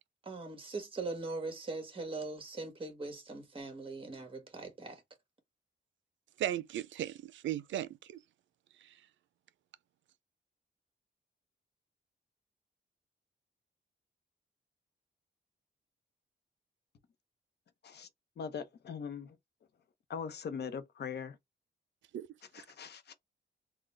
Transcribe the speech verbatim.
Um, Sister Lenora says, hello, Simply Wisdom family, and I reply back. Thank you, Tina Marie. Thank you. Mother, um, I will submit a prayer.